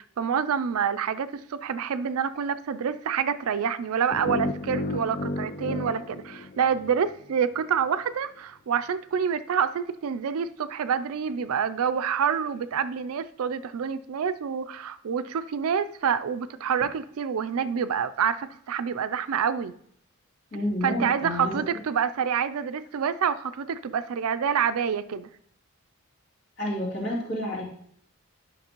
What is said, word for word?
فمعظم الحاجات الصبح باحب إن أنا أكون لابسة دريس حاجة تريحني، ولا بقى ولا سكيرت ولا قطعتين ولا كده، لا الدريس قطعة واحدة. وعشان تكوني مرتاحة، اصل انت بتنزلي الصبح بدري بيبقى الجو حر وبتقابلي ناس وتقعدي تحضني في ناس و... وتشوفي ناس ف... وبتتحركي كتير، وهناك بيبقى عارفة في الساحة بيبقى زحمة قوي. مم، فانت عايزة ممكن خطوتك بالظبط. تبقى سريعة، عايزة دريس واسع وخطوتك تبقى سريعة زي العباية كده. ايوه كمان تكون العادي.